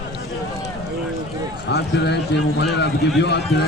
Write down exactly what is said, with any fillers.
Attere, siamo Malera, perché vi ho attere.